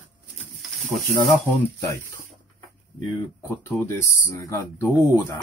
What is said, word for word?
こちらが本体ということですが、どうだ